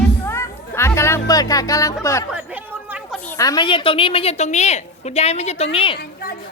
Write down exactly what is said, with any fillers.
อ่ะกำลังเปิดค่ะกำลังเปิดอ่ะไม่ยืนตรงนี้ไม่ยืนตรงนี้คุณยายไม่ยืนตรงนี้